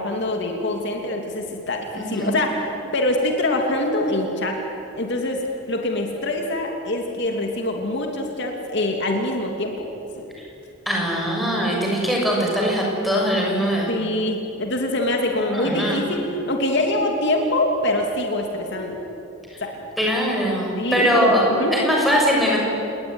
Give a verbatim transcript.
trabajando de call center, entonces está difícil. O sea, pero estoy trabajando en chat. Entonces, lo que me estresa es que recibo muchos chats eh, al mismo tiempo. Ah, y tienes que contestarles a todos a la misma vez. Sí, entonces se me hace como muy uh-huh. difícil, aunque ya llevo tiempo, pero sigo estresando. O sea, claro, sí, pero uh-huh. es más fácil, me